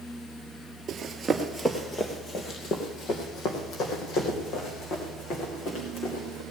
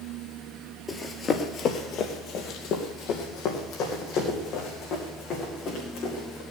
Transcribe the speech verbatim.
(no speech)